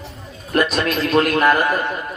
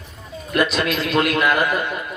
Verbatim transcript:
लक्ष्मी जी बोली नारद